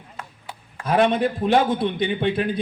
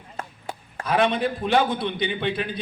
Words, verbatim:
हारामध्ये फुला गुंतून त्यांनी पैठणी